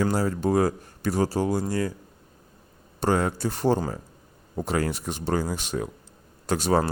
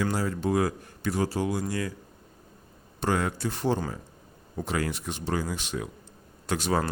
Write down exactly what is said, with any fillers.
Навіть були підготовлені проекти форми українських Збройних сил, так званої